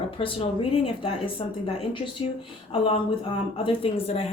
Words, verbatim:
a personal reading if that is something that interests you, along with um, other things that I have